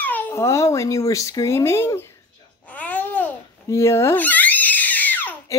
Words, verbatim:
Oh, and you were screaming? Yeah.